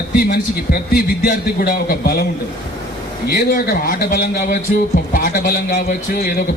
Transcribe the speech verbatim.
ప్రతి మనిషికి ప్రతి విద్యార్థికి కూడా ఒక బలం ఉంటుంది. ఏదో ఒక ఆట బలం కావచ్చు, పాట బలం కావచ్చు, ఏదో ఒక